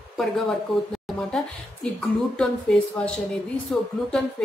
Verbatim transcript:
Super గా work అవుతుంది అన్నమాట ఈ గ్లూటన్ ఫేస్ వాష్ అనేది. So gluten